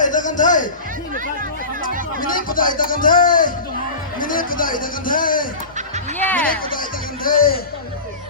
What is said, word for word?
Dagan thay, mini pedai dagan thay, mini pedai dagan thay, mini pedai dagan thay.